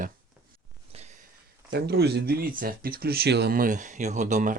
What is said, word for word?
Так, друзі, дивіться, підключили ми його до мережі.